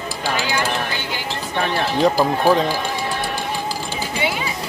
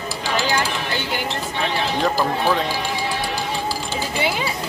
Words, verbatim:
Yep, I'm recording.